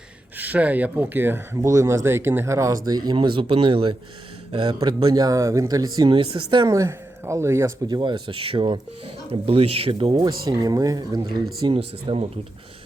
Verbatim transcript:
Ще я поки були в нас деякі негаразди і ми зупинили придбання вентиляційної системи, але я сподіваюся, що ближче до осені ми вентиляційну систему тут